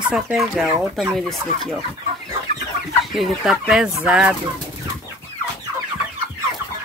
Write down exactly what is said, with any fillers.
Começar a pegar, olha o tamanho desse aqui, ó. Ele tá pesado.